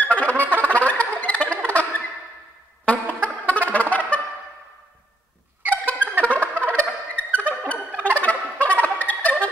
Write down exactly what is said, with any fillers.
(no speech)